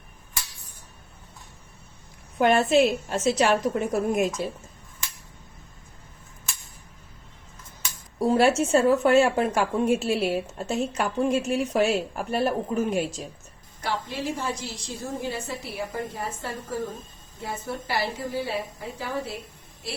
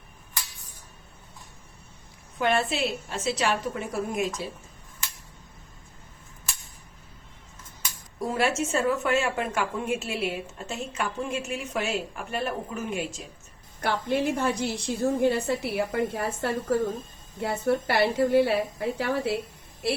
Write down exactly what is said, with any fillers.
फळाचे असे चार तुकडे करून घ्यायचे. उमराची सर्व फळे आपण कापून घेतलेली आहेत. आता ही कापून घेतलेली फळे आपल्याला उकडून घ्यायची आहेत. कापलेली भाजी शिजवून घेण्यासाठी आपण गॅस चालू करून गॅसवर पॅन ठेवलेला आहे आणि त्यामध्ये